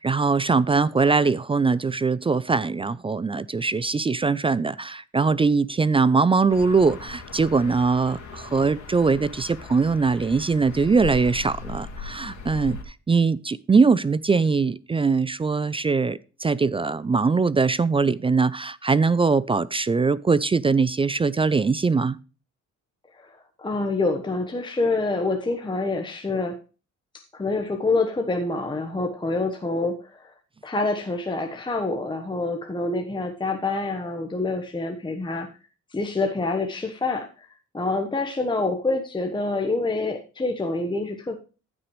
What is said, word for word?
然后上班回来了以后呢，就是做饭，然后呢，就是洗洗涮涮的，然后这一天呢，忙忙碌碌，结果呢，和周围的这些朋友呢，联系呢就越来越少了。嗯，你觉你有什么建议？嗯，说是在这个忙碌的生活里边呢，还能够保持过去的那些社交联系吗？啊，有的，就是我经常也是，可能有时候工作特别忙，然后朋友从他的城市来看我，然后可能我那天要加班呀，我都没有时间陪他，及时的陪他去吃饭。然后但是呢，我会觉得因为这种一定是特